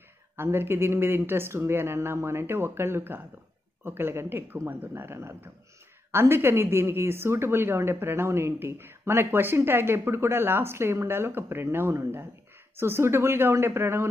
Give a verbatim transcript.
అందరికీ దీని మీద ఇంట్రెస్ట్ ఉంది అని అన్నాము అని అంటే ఒకళ్ళు కాదు, ఒకళ్ళ కంటే ఎక్కువ మంది ఉన్నారని అర్థం. అందుకని దీనికి సూటబుల్గా ఉండే ప్రొనౌన్ ఏంటి? మన క్వశ్చన్ ట్యాగ్లో ఎప్పుడు కూడా లాస్ట్లో ఏముండాలి? ఒక ప్రొనౌన్ ఉండాలి. సో సూటబుల్గా ఉండే ప్రొనౌన్